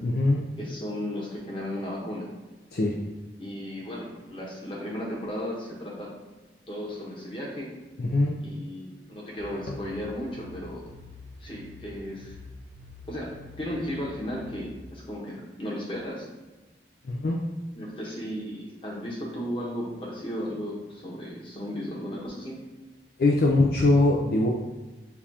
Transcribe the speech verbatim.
Ujú. que son los que generan la vacuna. Y bueno, las la primera temporada se trata todo sobre ese viaje, y no te quiero spoilear mucho, pero sí, es o sea, tiene un giro al final que es como que no lo esperas. No sé si has visto tú algo parecido, algo sobre zombies o alguna cosa así. He visto mucho dibujo